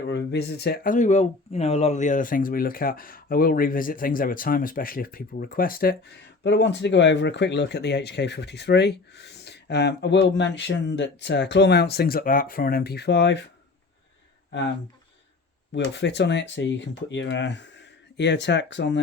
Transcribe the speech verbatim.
revisit it, as we will, you know, a lot of the other things we look at. I will revisit things over time, especially if people request it. But I wanted to go over a quick look at the H K fifty-three. Um, I will mention that uh, claw mounts, things like that, for an M P five um, will fit on it, so you can put your uh, E O Tex on there.